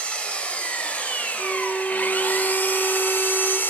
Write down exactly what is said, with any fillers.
(no speech)